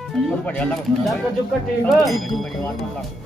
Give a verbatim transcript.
ठीक